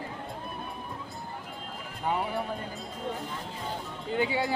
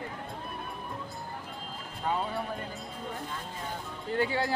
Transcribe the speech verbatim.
देखिएगा।